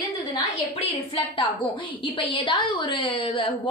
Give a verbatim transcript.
இருந்ததுன்னா எப்படி ரிஃப்ளெக்ட் ஆகும்? இப்போ ஏதாவது ஒரு